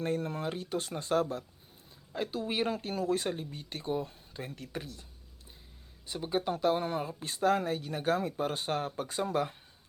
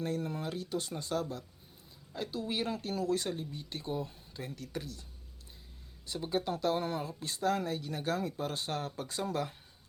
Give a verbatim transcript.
ng mga ritos na Sabat ay tuwirang tinukoy sa Levitico twenty-three. Sapagkat ang taon ng mga kapistahan ay ginagamit para sa pagsamba